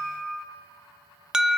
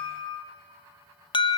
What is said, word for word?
(no speech)